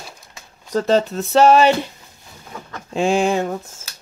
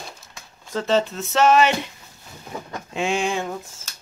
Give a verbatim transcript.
set that to the side, and let's